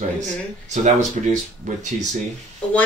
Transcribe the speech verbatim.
Space. Mm-hmm. So that was produced with T C? One